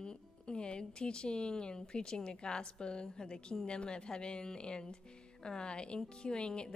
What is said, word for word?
you know, teaching and preaching the gospel of the kingdom of heaven, and uh, in cueing